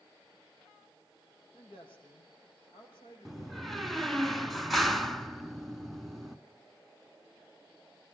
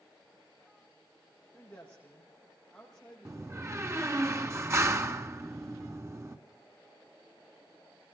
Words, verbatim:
Interesting. Outside the